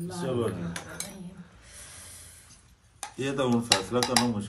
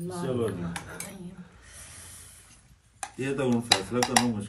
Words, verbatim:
चलो ये तो फैसला करना मुश्किल